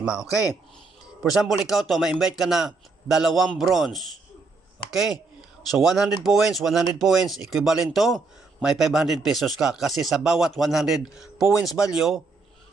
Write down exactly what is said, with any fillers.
Okay? For example, ikaw to, ma-invite ka na dalawang bronze. Okay? So, one hundred points, one hundred points, equivalent to, may five hundred pesos ka. Kasi sa bawat one hundred points value,